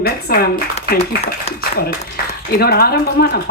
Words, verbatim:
That's thank you so much for it. இதோட ஆரம்பமாக நான்